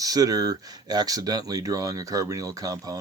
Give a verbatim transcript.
consider accidentally drawing a carbonyl compound